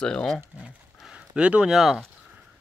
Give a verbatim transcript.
어요. 왜 도냐?